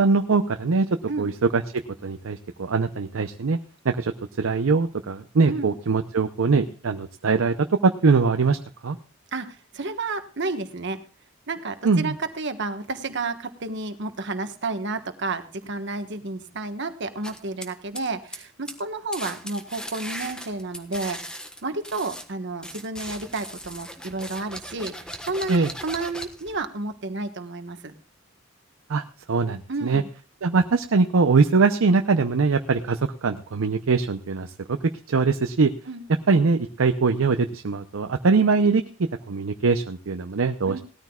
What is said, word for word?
さんの方からね、ちょっとこううん。忙しいことに対してこう、あなたに対してね、なんかちょっと辛いよとか、ね、こうん。う気持ちをこうね、あの伝えられたとかっていうのはありましたか？あ、それはないですね。なんかどちらうん。かといえば、私が勝手にもっと話したいなとか、時間大事にしたいなって思っているだけで、息子の方はもう高校にねん生なので、割とあの自分のやりたいこともいろいろあるし、そんなにええ。不満には思ってないと思います。あ、そうなんですね。うん。いや、ま、確かにこうお忙しい中でもね、やっぱり家族間のコミュニケーションっていうのはすごく貴重ですし、うん。やっぱりね、いっかいこう家を出てしまうと、当たり前にできていたコミュニケーションっていうのもね、どうしうん。